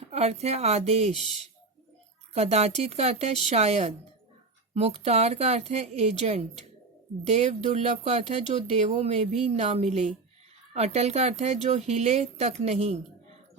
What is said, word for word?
अर्थ है आदेश, कदाचित का अर्थ है शायद, मुख्तार का अर्थ है एजेंट, देव दुर्लभ का अर्थ है जो देवों में भी ना मिले, अटल का अर्थ है जो हिले तक नहीं,